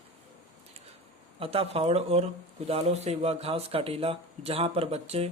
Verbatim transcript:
अतः फावड़ और कुदालों से वह घास काटेला जहाँ पर बच्चे